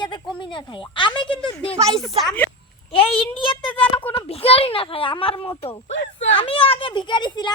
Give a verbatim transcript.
যাতে কমি না থাকে আমি কিন্তু পয়সা এই ইন্ডিয়াতে যেন কোনো ভিখারি না থাকে আমার মতো আমিও আগে ভিখারি ছিলাম